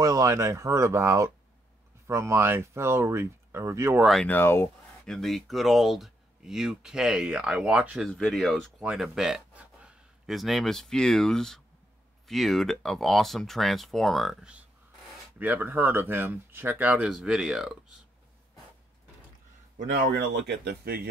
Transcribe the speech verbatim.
line I heard about from my fellow re reviewer I know in the good old U K. I watch his videos quite a bit. His name is Fuse, Feud of Awesome Transformers. If you haven't heard of him, check out his videos. But now we're going to look at the figure.